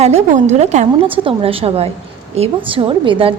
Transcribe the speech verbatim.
Hello বন্ধুরা, কেমন আছো তোমরা সবাই? এবছর বেদার্থ